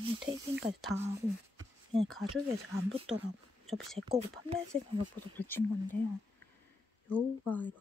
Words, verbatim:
테이핑까지 다 하고 얘는 가죽에 잘 안 붙더라고. 어차피 제 거고 판매했으니까 몇보다 붙인 건데요. 여우가 이렇게